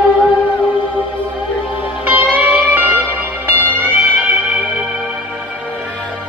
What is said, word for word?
(no speech)